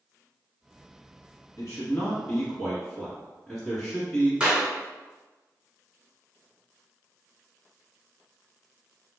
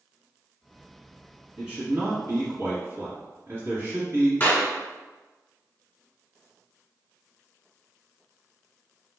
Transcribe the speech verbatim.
It should not be quite flat, as there should be